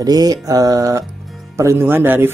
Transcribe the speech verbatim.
Jadi uh, perlindungan dari